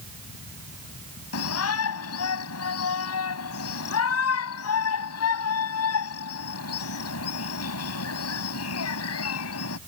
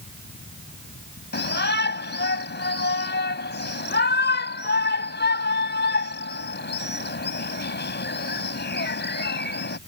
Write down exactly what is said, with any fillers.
(no speech)